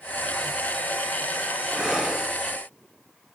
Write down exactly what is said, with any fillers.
(no speech)